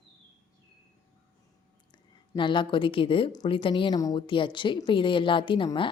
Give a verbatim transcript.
நல்லா கொதிக்குது. புளி தண்ணியை நம்ம ஊற்றியாச்சு. இப்போ இதை எல்லாத்தையும் நம்ம